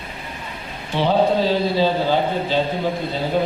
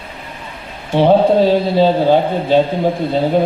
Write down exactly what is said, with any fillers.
ಮಹತ್ತರ ಯೋಜನೆಯಾದ ರಾಜ್ಯ ಜಾತಿ ಮತ್ತು ಜನಗಣತಿ